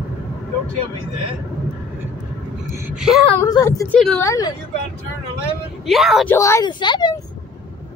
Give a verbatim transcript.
Don't tell me that. Yeah, I'm about to turn eleven. Are you about to turn eleven? Yeah, on July the seventh.